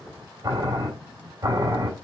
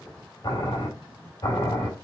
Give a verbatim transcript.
(no speech)